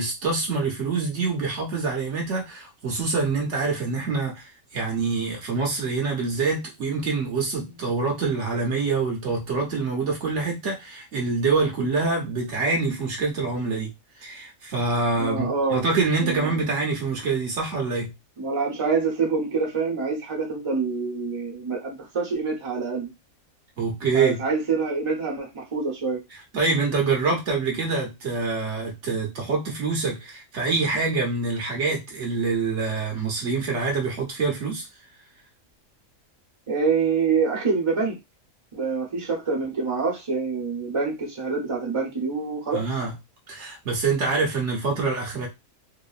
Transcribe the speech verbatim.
بيستثمر الفلوس دي وبيحافظ على قيمتها، خصوصا ان انت عارف ان احنا يعني في مصر هنا بالذات، ويمكن وسط التطورات العالمية والتوترات اللي موجودة في كل حتة، الدول كلها بتعاني في مشكلة العملة دي. ما اه فأعتقد إن أنت كمان يعني بتعاني في المشكلة دي، صح ولا إيه؟ ما انا مش عايز اسيبهم كده، فاهم؟ عايز حاجه تفضل ما ما تخسرش قيمتها على الاقل. مش عايز أوكي. عايز اسيبها قيمتها محفوظه شويه. طيب أنت جربت قبل كده ت- ت- تحط فلوسك في أي حاجة من الحاجات اللي المصريين في العادة بيحطوا فيها الفلوس؟ إيه اخي، يبقى بنك. ما فيش اكتر من كده، ما اعرفش يعني، بنك الشهادات بتاعت البنك دي وخلاص. آه. بس أنت عارف إن الفترة الأخيرة